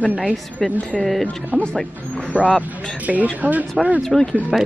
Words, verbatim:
A nice vintage, almost like cropped beige colored sweater. It's really cute, but